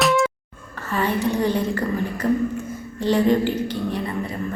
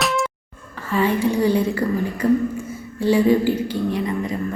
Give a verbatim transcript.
Hi hello எல்லாருக்கும் வணக்கம். எல்லோரும் எப்படி இருக்கீங்க? நாங்கள் ரொம்ப